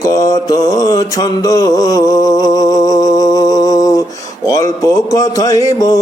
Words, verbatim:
কত ছন্দ অল্প কথাই